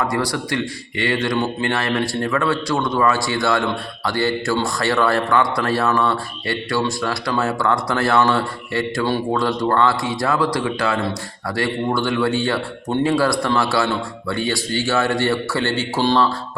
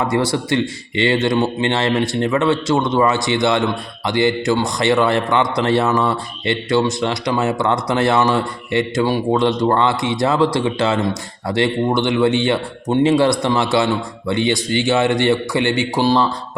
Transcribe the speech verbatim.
ആ ദിവസത്തിൽ ഏതൊരു മുഅ്മിനായ മനുഷ്യൻ എവിടെ വെച്ചുകൊണ്ട് ദുആ ചെയ്താലും അത് ഏറ്റവും ഖൈറായ പ്രാർത്ഥനയാണ്, ഏറ്റവും ശ്രേഷ്ഠമായ പ്രാർത്ഥനയാണ്. ഏറ്റവും കൂടുതൽ ദുആക്ക് ഇജാബത്ത് കിട്ടാനും അതേ കൂടുതൽ വലിയ പുണ്യം കരസ്ഥമാക്കാനും വലിയ സ്വീകാര്യതയൊക്കെ ലഭിക്കുന്ന